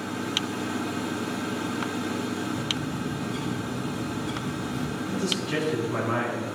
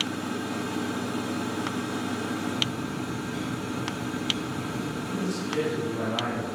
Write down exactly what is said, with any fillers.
This is connected to my mind.